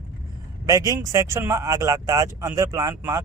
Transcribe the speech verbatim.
begging સેક્શનમાં આગ લાગતા જ અંદર પ્લાન્ટમાં